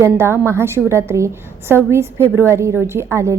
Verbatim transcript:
यंदा महाशिवरात्री सव्वीस फेब्रुवारी रोजी आलेली